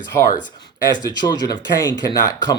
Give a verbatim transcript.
hearts, as the children of Cain cannot come